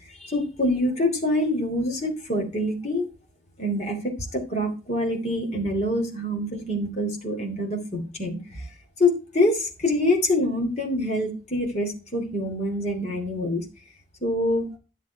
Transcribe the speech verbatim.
So polluted soil loses its fertility and affects the crop quality and allows harmful chemicals to enter the food chain. So this creates a long-term healthy risk for humans and animals. So